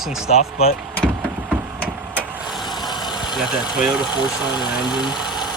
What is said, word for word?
and stuff, but you got that Toyota four-cylinder engine.